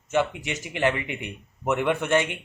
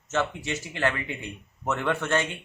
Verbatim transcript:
जो आपकी जीएसटी की लायबिलिटी थी वो रिवर्स हो जाएगी।